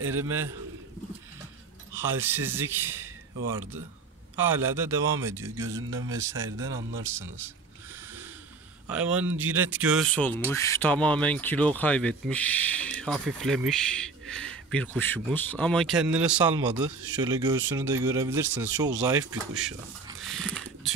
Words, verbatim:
erime, halsizlik vardı. Hala da devam ediyor. Gözünden vesaireden anlarsınız. Hayvan cilet göğüs olmuş. Tamamen kilo kaybetmiş. Hafiflemiş bir kuşumuz. Ama kendini salmadı. Şöyle göğsünü de görebilirsiniz. Çok zayıf bir kuş ya.